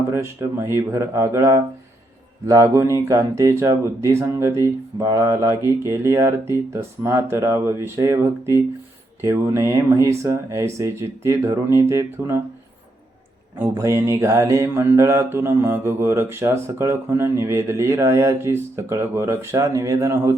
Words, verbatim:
भ्रष्ट महीभर आगळा, लागोनी कांतेच्या बुद्धिसंगती, बाळा लागी केली आरती, तस्मात राव विषय भक्ती, ठेवू नये म्हैस ऐसे चित्ती धरुणी तेथून, उभय निघाले मंडळातून, मग गोरक्षा सकळ खून, निवेदली रायाची सकळ गोरक्षा निवेदन होती.